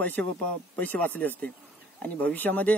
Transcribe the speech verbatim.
पैसे पैसे वाचले असते आणि भविष्यामध्ये